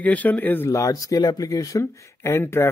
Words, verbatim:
application is large scale application and traffic